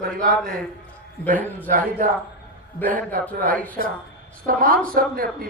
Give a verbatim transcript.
परिवार ने बहन जाहिदा, बहन डॉक्टर आयशा, तमाम सब ने अपनी